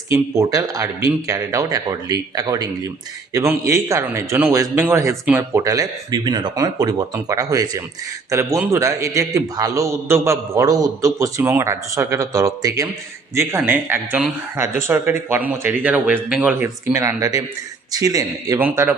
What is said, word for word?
Scheme portal are being carried out অ্যাকর্ডলি accordingly এবং এই কারণের জন্য ওয়েস্ট বেঙ্গল হেলথ স্কিমের পোর্টালে বিভিন্ন রকমের পরিবর্তন করা হয়েছে। তাহলে বন্ধুরা, এটি একটি ভালো উদ্যোগ বা বড় উদ্যোগ পশ্চিমবঙ্গ রাজ্য সরকারের তরফ থেকে, যেখানে একজন রাজ্য সরকারি কর্মচারী যারা ওয়েস্ট বেঙ্গল হেলথ স্কিমের আন্ডারে ছিলেন এবং তারা